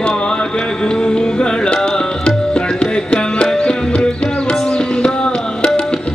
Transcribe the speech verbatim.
ಮಾಗಗೂಗಳ